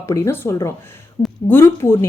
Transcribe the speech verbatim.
அப்படின்னு சொல்கிறோம். குரு பூர்ணிமா